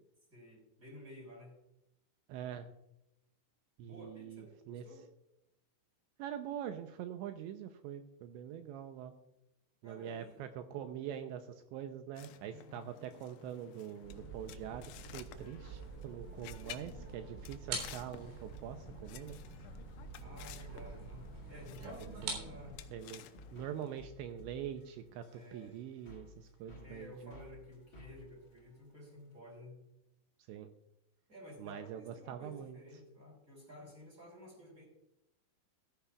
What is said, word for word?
Sei, bem no meio lá, né? É, Boa pizza, e nesse. gostou? Era boa, a gente foi no rodízio, foi, foi bem legal lá. Na minha Caramba, época que eu comia ainda essas coisas, né? Aí você tava até contando do, do pão de alho, fiquei triste, que eu não como mais, que é difícil achar um que eu possa comer, né? ah, verdade. É, de Porque gosto tem, não, né? tem muito- normalmente tem leite, catupiry, essas coisas É, daí eu de. falando aqui o queijo, catupiry, tudo coisa que não pode, né? Sim. É, mas em cada Mas eu país tem uma gostava coisa muito. diferente lá, porque os caras, assim, eles fazem umas coisas bem